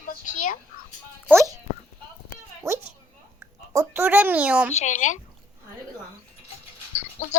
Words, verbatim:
Bakayım. Oy. Oy. Oturamıyorum. Şöyle. Uzak.